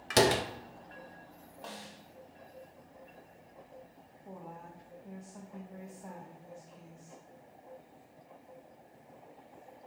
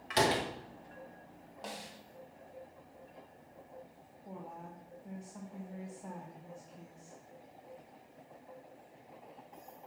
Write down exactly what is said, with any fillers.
Poor lad, there's something very sad in his case.